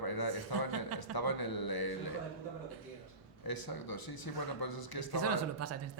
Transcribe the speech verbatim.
Era, estaba en el... Estaba en el, el... Hijo de puta, pero te quiero. Exacto, sí, sí, bueno, pues es que estaba... Es que eso no solo pasa en esta